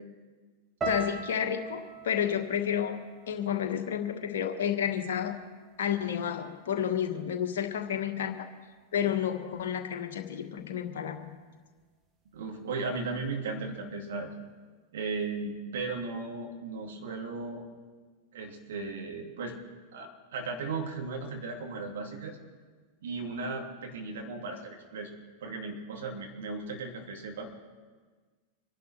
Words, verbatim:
O sea, sí queda rico, pero yo prefiero, en Juan Valdez, por ejemplo, prefiero el granizado al nevado, por lo mismo. Me gusta el café, me encanta, pero no con la crema chantilly porque me empalaga. Uf, oye, a mí también me encanta el café, ¿sabes? Eh, pero no, no suelo, este, pues a- acá tengo una cafetera como de las básicas y una pequeñita como para hacer expresos, porque mi esposa me, me gusta que el café sepa